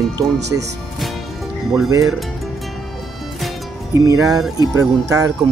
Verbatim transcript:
Entonces, volver y mirar y preguntar como